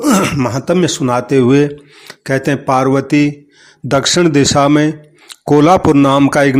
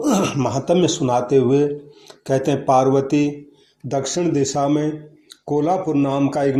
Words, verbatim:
महात्म्य सुनाते हुए कहते हैं, पार्वती दक्षिण दिशा में कोल्हापुर नाम का एक